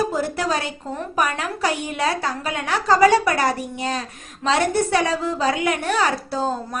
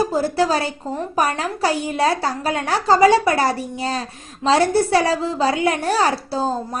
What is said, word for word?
பொறுத்த வரைக்கும் பணம் கையில தங்கலனா கவலைப்படாதீங்க. மருந்து செலவு வரலன்னு அர்த்தம்.